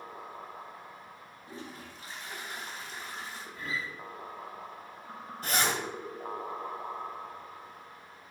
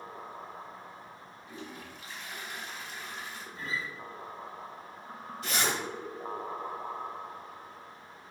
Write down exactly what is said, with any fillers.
(no speech)